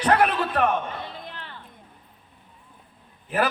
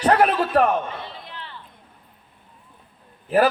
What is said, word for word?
రక్షగలుగుతావు.